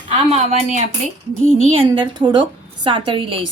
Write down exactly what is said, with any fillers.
આ માવાને આપણે ઘીની અંદર થોડોક સાતળી લઈશું.